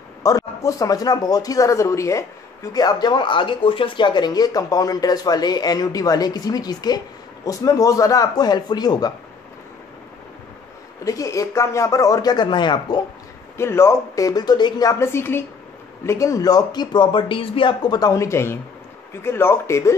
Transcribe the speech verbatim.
और आपको समझना बहुत ही ज़्यादा ज़रूरी है, क्योंकि अब जब हम आगे क्वेश्चंस क्या करेंगे कंपाउंड इंटरेस्ट वाले, एन्युटी वाले, किसी भी चीज़ के, उसमें बहुत ज़्यादा आपको हेल्पफुल ही होगा। तो देखिए एक काम यहाँ पर और क्या करना है आपको कि लॉग टेबल तो देखने आपने सीख ली, लेकिन लॉग की प्रॉपर्टीज़ भी आपको पता होनी चाहिए, क्योंकि लॉग टेबल